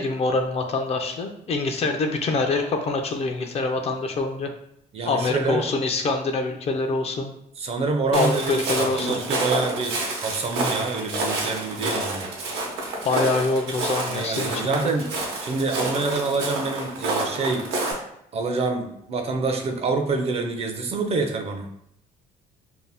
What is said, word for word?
gibi mi oranın vatandaşlığı? İngiltere'de bütün her yer kapın açılıyor İngiltere vatandaşı olunca. Yani Amerika şöyle, olsun, İskandinav ülkeleri olsun. Sanırım oranın ülkeler olsun. Bayağı bir kapsamlı yani, öyle bir ülkeler gibi değil yani. Bayağı iyi olur o zaman. Yani zaten şimdi Almanya'dan alacağım benim şey, alacağım vatandaşlık Avrupa ülkelerini gezdirse bu da yeter bana.